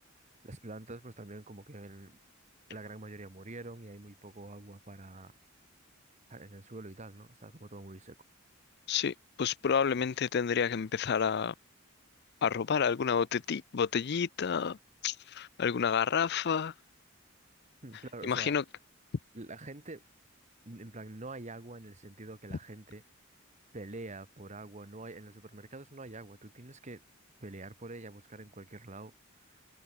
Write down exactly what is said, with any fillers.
Las plantas pues también como que en- la gran mayoría murieron y hay muy poco agua para, para en el suelo y tal, ¿no? Está como todo muy seco. Sí, pues probablemente tendría que empezar a, a robar alguna boteti- botellita, alguna garrafa. Mm, Claro, o sea, Imagino que... la gente, en plan, no hay agua en el sentido que la gente pelea por agua, no hay, en los supermercados no hay agua, tú tienes que pelear por ella, buscar en cualquier lado